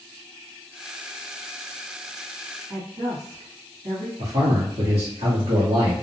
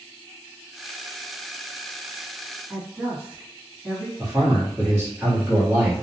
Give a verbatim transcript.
At dusk, every farmer, with his out-of-door life,